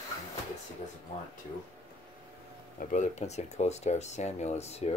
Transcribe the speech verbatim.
I guess he doesn't want to. My brother Prince and co-star Samuel is here.